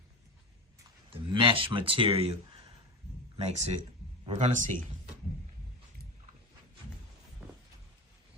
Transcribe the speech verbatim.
The mesh material makes it, we're gonna see.